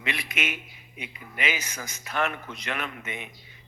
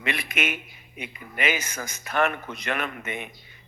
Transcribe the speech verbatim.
मिलके एक नए संस्थान को जन्म दें